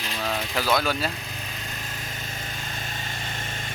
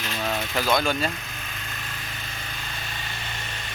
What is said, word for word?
theo dõi luôn nhé.